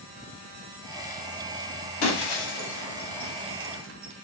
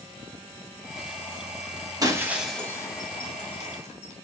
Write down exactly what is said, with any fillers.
(no speech)